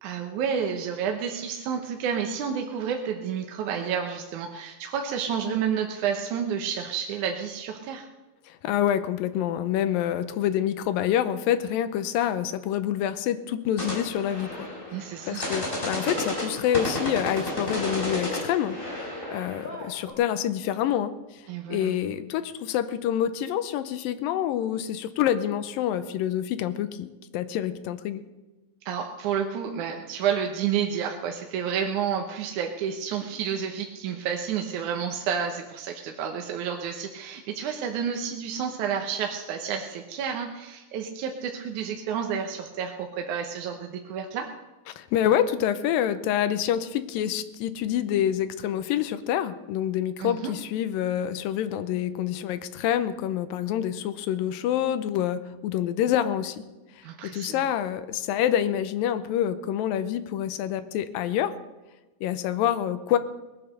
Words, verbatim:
Ah ouais, j'aurais hâte de suivre ça en tout cas, mais si on découvrait peut-être des microbes ailleurs justement, tu crois que ça changerait même notre façon de chercher la vie sur Terre? Ah ouais, complètement, hein. Même, heu, trouver des microbes ailleurs, en fait, rien que ça, heu, ça pourrait bouleverser toutes nos idées sur la vie, quoi. Mmh, c'est ça. Parce que, bah, en fait, ça pousserait aussi à explorer des milieux extrêmes, heu, sur Terre assez différemment, hein. Et voilà. Et toi, tu trouves ça plutôt motivant scientifiquement ou c'est surtout la dimension, heu, philosophique un peu qui qui t'attire et qui t'intrigue? Alors pour le coup, bah, tu vois le dîner d'hier quoi, c'était vraiment plus la question philosophique qui me fascine et c'est vraiment ça, c'est pour ça que je te parle de ça aujourd'hui aussi. Mais tu vois, ça donne aussi du sens à la recherche spatiale, c'est clair, hein. Est-ce qu'il y a peut-être eu des expériences d'ailleurs sur Terre pour préparer ce genre de découverte-là? Mais ouais, tout à fait, heu, tu as les scientifiques qui ést étudient des extrémophiles sur Terre, donc des microbes qui Mmh. suivent, heu, survivent dans des conditions extrêmes comme, heu, par exemple des sources d'eau chaude ou, heu, ou dans des déserts, hein, aussi. Et tout Impressionnant. ça, heu, ça aide à imaginer un peu, heu, comment la vie pourrait s'adapter ailleurs et à savoir, heu, quoi